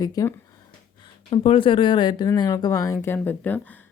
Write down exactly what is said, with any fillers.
ിക്കും അപ്പോൾ ചെറിയ റേറ്റിന് നിങ്ങൾക്ക് വാങ്ങിക്കാൻ പറ്റും.